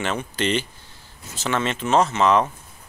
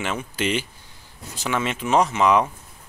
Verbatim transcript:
né? Um T, funcionamento normal.